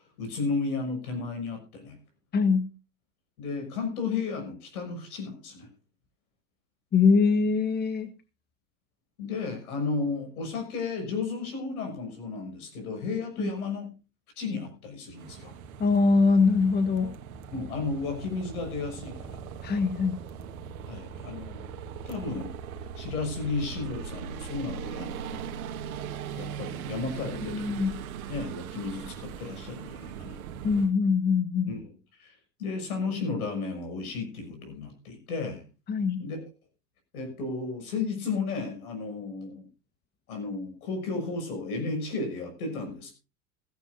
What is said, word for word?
宇都宮の手前にあってね、はい、で関東平野の北の淵なんですね。へえ。であのお酒醸造所なんかもそうなんですけど、平野と山の淵にあったりするんですよ。ああ、なるほど。うん、あの湧き水が出やすいから。はいはい。はい、あの多分白杉酒造さんもそうなんだけど、やっぱり山から出て、ね、湧き水使ってらっしゃるというね。うんうんうんうん。で佐野市のラーメンは美味しいっていうことになっていて、はい、でえっと先日もね、あのあの公共放送 エヌエイチケー でやってたんです。